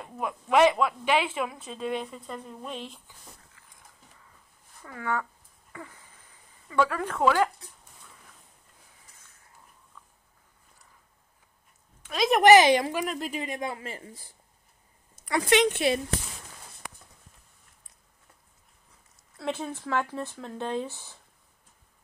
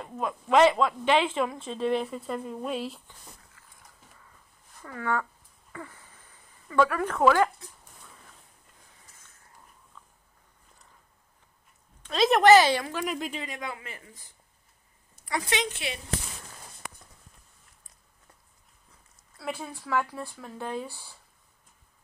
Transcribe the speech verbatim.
what, wait, what days do you want to do if it's every week? And that. What do you call it? Either way, I'm going to be doing it about mittens. I'm thinking Mittens Madness Mondays.